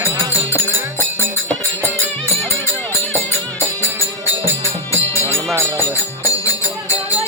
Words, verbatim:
நல்லா